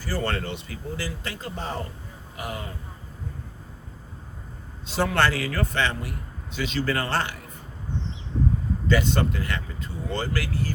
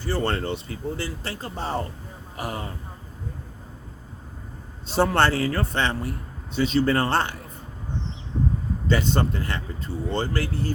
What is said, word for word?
If you're one of those people, then think about uh, somebody in your family since you've been alive that something happened to, or maybe even